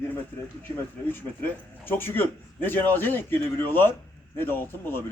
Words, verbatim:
bir metre, iki metre, üç metre. Çok şükür ne cenazeye denk gelebiliyorlar ne de altın bulabiliyorlar.